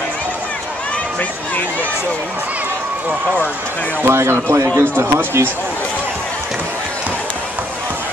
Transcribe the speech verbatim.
make the game look so easy or hard, depending on. Flag on a play against the Huskies.